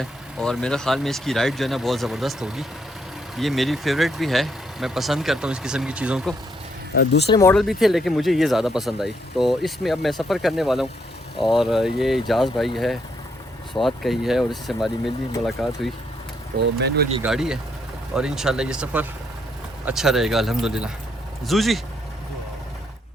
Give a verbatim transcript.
और मेरे ख्याल में इसकी राइड जो है ना बहुत ज़बरदस्त होगी। ये मेरी फेवरेट भी है, मैं पसंद करता हूँ इस किस्म की चीज़ों को। दूसरे मॉडल भी थे लेकिन मुझे ये ज़्यादा पसंद आई, तो इसमें अब मैं सफ़र करने वाला हूँ। और ये इजाज़ भाई है, स्वाद का ही है, और इससे हमारी मिली मुलाकात हुई। तो मैनुअल ये गाड़ी है और इंशाल्लाह ये सफ़र अच्छा रहेगा अल्हम्दुलिल्लाह। जू जी